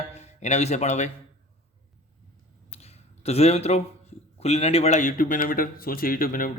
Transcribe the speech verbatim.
એના વિશે પણ હવે તો જોઈએ મિત્રો, ખુલ્લી નાડીવાળા યુટ્યુબ મેનોમીટર શું છે? YouTube manometer